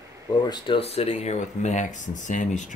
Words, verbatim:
Well, we're still sitting here with Max, and Sammy's trying